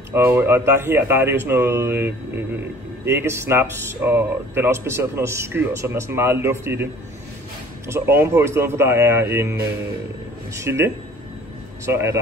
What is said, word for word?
Og, og der her, der er det jo sådan noget øh, æggesnaps, og den er også baseret på noget skyr, så den er sådan meget luftig i det. Og så ovenpå, i stedet for der er en øh, gelé, så er der